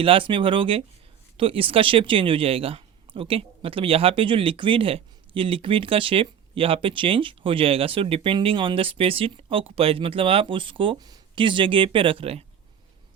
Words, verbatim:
गिलास में भरोगे तो इसका शेप चेंज हो जाएगा। ओके, मतलब यहाँ पे जो लिक्विड है ये लिक्विड का शेप यहाँ पे चेंज हो जाएगा। So depending on the space it occupies, मतलब आप उसको किस जगह पे रख रहे हैं।